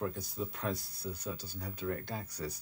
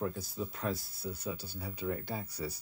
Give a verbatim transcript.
because the processor, so it doesn't have direct access.